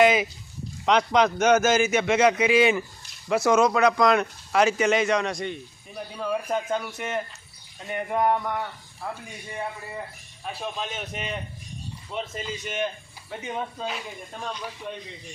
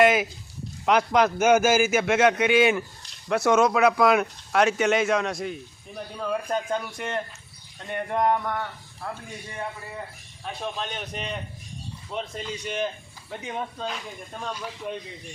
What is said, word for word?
પાંચ પાંચ દસ દસ રીતે ભેગા કરીને બસો રોપડા પણ આ રીતે લઈ જવાના છે. ધીમા ધીમા વરસાદ ચાલુ છે અને જો આમાં આંબલી છે, આપણે આસો પાલ્યો છે, બોરસેલી છે, બધી વસ્તુ આવી ગઈ છે, તમામ વસ્તુ આવી ગઈ છે.